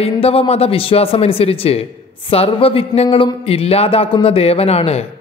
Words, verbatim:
ഹൈന്ദവ മത വിശ്വാസമനുസരിച്ച് സർവ്വവിഘ്നങ്ങളും ഇല്ലാതാക്കുന്ന ദേവനാണ്